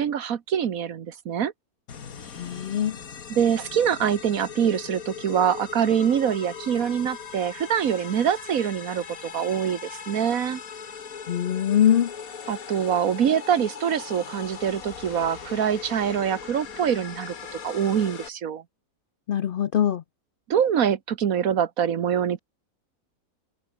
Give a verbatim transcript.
がはっきり見えるんですね。で、好きな相手にアピールするときは明るい緑や黄色になって普段より目立つ色になることが多いですね。うーん。あとは怯えたりストレスを感じているときは暗い茶色や黒っぽい色になることが多いんですよ。なるほど。どんな時の色だったり模様に